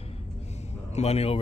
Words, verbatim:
Money over